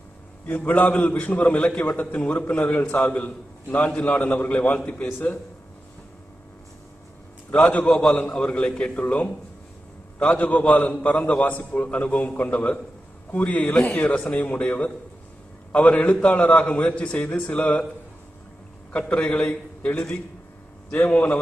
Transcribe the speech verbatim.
இவ்விழாவில் விஷ்ணுபுரம் இலக்கிய வட்டத்தின் உறுப்பினர்கள் சார்பில் நாஞ்சில் நாடன் அவர்களை வாழ்த்தி பேச ராஜகோபாலன் அவர்களை கேட்டுள்ளோம். ராஜகோபாலன் பரந்த வாசிப்பு அனுபவம் கொண்டவர், கூறிய இலக்கிய ரசனையும் உடையவர். அவர் எழுத்தாளராக முயற்சி செய்து சில கட்டுரைகளை எழுதி ஜெயமோகன்